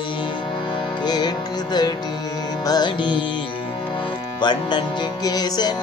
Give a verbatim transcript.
கேட்குதடி மணி வண்ணன் எங்கே சென்